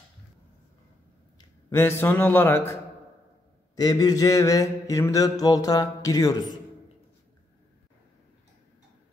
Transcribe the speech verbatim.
Ve son olarak D bir C ve yirmi dört volta giriyoruz.